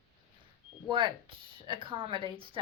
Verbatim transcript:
what accommodates